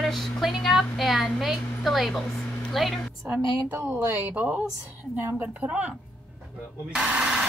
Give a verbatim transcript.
Finish cleaning up and make the labels. Later. So I made the labels and now I'm going to put them on. Well, let me